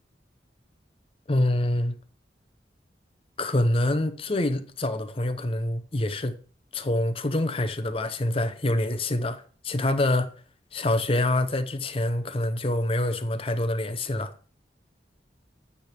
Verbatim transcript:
嗯，可能最早的朋友可能也是从初中开始的吧，现在有联系的，其他的小学啊，在之前可能就没有什么太多的联系了。